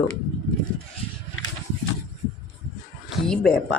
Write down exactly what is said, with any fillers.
কি ব্যাপার?